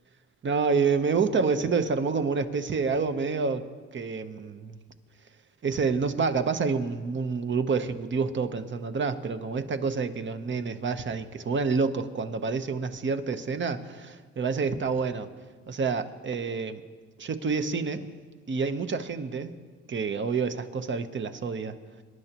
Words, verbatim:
No, y me gusta porque siento que se armó como una especie de algo medio que mm, es el, no va, capaz hay un, un grupo de ejecutivos todo pensando atrás, pero como esta cosa de que los nenes vayan y que se vuelvan locos cuando aparece una cierta escena, me parece que está bueno. O sea, eh, yo estudié cine y hay mucha gente que obvio esas cosas, viste, las odia.